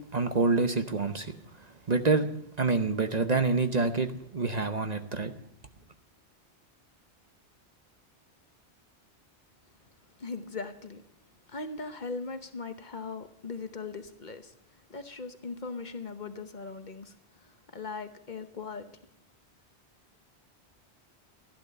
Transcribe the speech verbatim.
on cold days it warms you. Better, I mean, better than any jacket we have on earth, right? Exactly. And the helmets might have digital displays that shows information about the surroundings, like air quality,